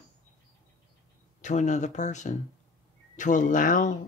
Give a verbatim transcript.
to another person, to allow